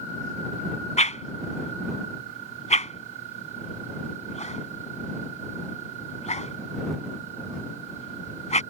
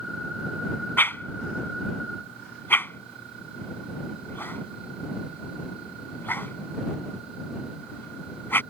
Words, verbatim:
(no speech)